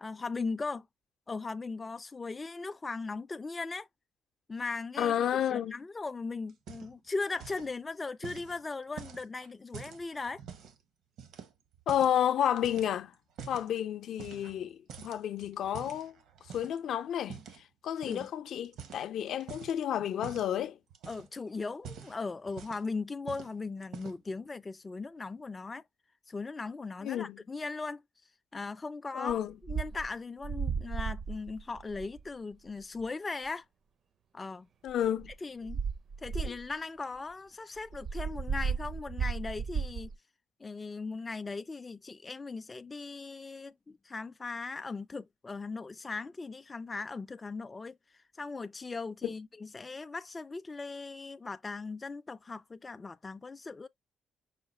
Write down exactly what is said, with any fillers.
À, Hòa Bình cơ. Ở Hòa Bình có suối nước khoáng nóng tự nhiên ấy, mà nghe nổi À, tiếng lắm rồi mà mình ừ, chưa đặt chân đến bao giờ, chưa đi bao giờ luôn. Đợt này định rủ em đi đấy. ờ, Hòa Bình à? Hòa Bình thì Hòa Bình thì có suối nước nóng này. Có gì nữa Ừ. không chị? Tại vì em cũng chưa đi Hòa Bình bao giờ ấy. Ở chủ yếu ở ở Hòa Bình, Kim Bôi Hòa Bình là nổi tiếng về cái suối nước nóng của nó ấy. Suối nước nóng của nó rất là Ừ. tự nhiên luôn, à, không có Ờ. nhân tạo gì luôn, là ừ, họ lấy từ ừ, suối về á. ờ Ừ. thế thì thế thì Lan Anh có sắp xếp được thêm một ngày không? Một ngày đấy thì ừ, một ngày đấy thì thì chị em mình sẽ đi khám phá ẩm thực ở Hà Nội. Sáng thì đi khám phá ẩm thực Hà Nội, xong rồi chiều thì mình sẽ bắt xe buýt lên bảo tàng dân tộc học với cả bảo tàng quân sự.